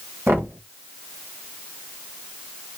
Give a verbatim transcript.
(no speech)